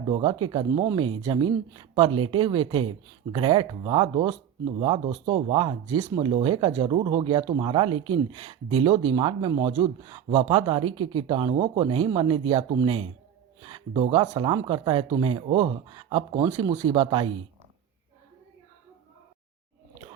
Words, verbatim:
डोगा के कदमों में जमीन पर लेटे हुए थे। ग्रेट, वाह दोस्त, वाह दोस्तों वाह, जिस्म लोहे का जरूर हो गया तुम्हारा, लेकिन दिलो दिमाग में मौजूद वफादारी के कीटाणुओं को नहीं मरने दिया तुमने। डोगा सलाम करता है तुम्हें। ओह, अब कौन सी मुसीबत आई।